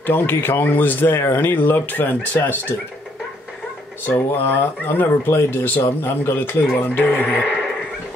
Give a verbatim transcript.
Donkey Kong was there and he looked fantastic. So uh, I've never played this, so I haven't got a clue what I'm doing here.